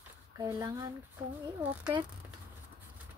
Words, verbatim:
Kailangan kong i-open.